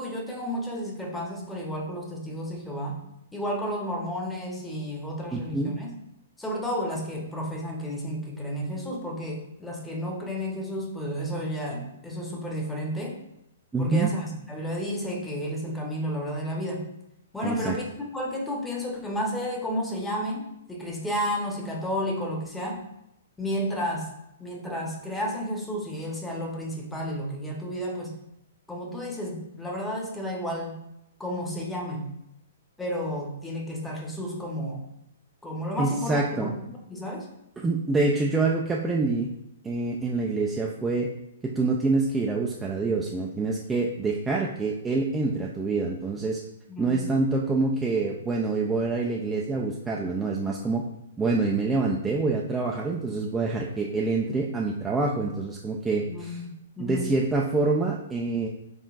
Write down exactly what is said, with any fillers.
Yo tengo muchas discrepancias con igual con los testigos de Jehová, igual con los mormones y otras Ujú. religiones, sobre todo las que profesan que dicen que creen en Jesús, porque las que no creen en Jesús, pues eso ya, eso es súper diferente, porque ya Ujú. sabes, la Biblia dice que Él es el camino, la verdad y la vida. Bueno, pero Exacto. pienso igual que tú, pienso que más allá de cómo se llame, si cristiano, si católico, lo que sea, mientras, mientras creas en Jesús y Él sea lo principal y lo que guía tu vida, pues como tú dices, la verdad es que da igual cómo se llamen, pero tiene que estar Jesús como, como lo más importante, Exacto. ¿y sabes? De hecho, yo algo que aprendí eh, en la iglesia fue que tú no tienes que ir a buscar a Dios, sino tienes que dejar que Él entre a tu vida. Entonces, no es Mm, tanto como que, bueno, hoy voy a ir a la iglesia a buscarlo, no, es más como, bueno, hoy me levanté, voy a trabajar, entonces voy a dejar que Él entre a mi trabajo. Entonces, como que mm, de ujú, cierta forma, eh,